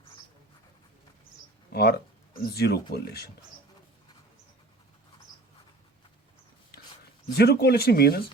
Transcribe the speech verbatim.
or zero correlation. Zero correlation means